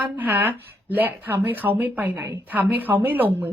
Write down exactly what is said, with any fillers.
ปัญหาและทำให้เขาไม่ไปไหนทำให้เขาไม่ลงมือ